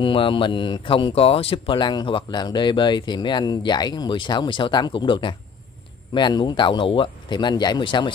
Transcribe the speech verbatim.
mà mình không có super lăng hoặc là đê bê thì mấy anh giải mười sáu, mười sáu tám cũng được nè. Mấy anh muốn tạo nụ á thì mấy anh giải mười sáu, mười sáu